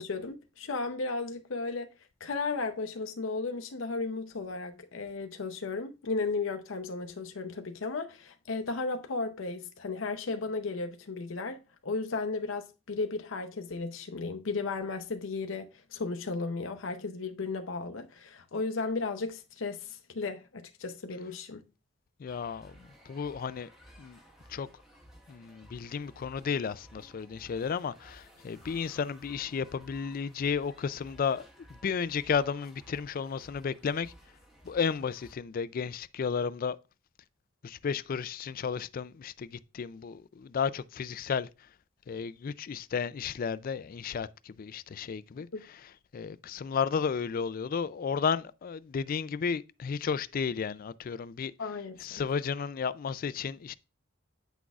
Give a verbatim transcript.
çalışıyordum. Şu an birazcık böyle karar verme aşamasında olduğum için daha remote olarak e, çalışıyorum. Yine New York Times Zone'da çalışıyorum tabii ki ama e, daha rapor based. Hani her şey bana geliyor, bütün bilgiler. O yüzden de biraz birebir herkesle iletişimdeyim. Biri vermezse diğeri sonuç alamıyor. Herkes birbirine bağlı. O yüzden birazcık stresli açıkçası benim işim. Ya bu hani çok bildiğim bir konu değil aslında söylediğin şeyler ama e, bir insanın bir işi yapabileceği o kısımda bir önceki adamın bitirmiş olmasını beklemek, bu en basitinde gençlik yıllarımda üç beş kuruş için çalıştığım, işte gittiğim bu daha çok fiziksel e, güç isteyen işlerde, inşaat gibi, işte şey gibi e, kısımlarda da öyle oluyordu. Oradan e, dediğin gibi hiç hoş değil yani. Atıyorum bir Maalesef. sıvacının yapması için işte